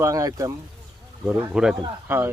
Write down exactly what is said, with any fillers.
বাঙাইতাম গরু ঘুরাইতাম। হ্যাঁ।